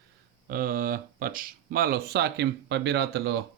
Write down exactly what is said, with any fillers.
pač malo vsakim, pa bi ratelo